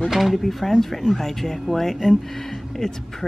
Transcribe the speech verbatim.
We're Going to Be Friends, written by Jack White, and it's pretty